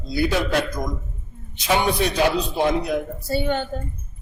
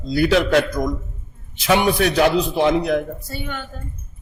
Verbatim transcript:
Litre petrol छम से जादू से तो आ नहीं जाएगा। सही बात है।